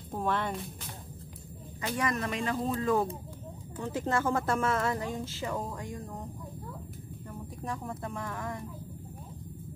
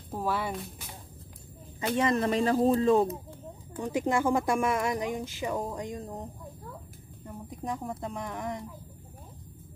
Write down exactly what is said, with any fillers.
One. Ayan, na may nahulog. Muntik na ako matamaan. Ayun siya, oh. Ayun, oh. Muntik na ako matamaan.